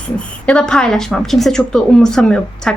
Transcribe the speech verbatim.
Ya da paylaşmam. Kimse çok da umursamıyor.